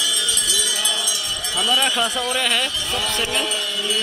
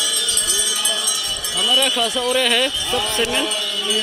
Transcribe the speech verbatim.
हमारा खासा हो रहा है सब सीमेंट